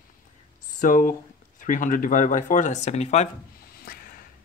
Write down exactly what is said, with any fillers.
So three hundred divided by four, that's seventy-five.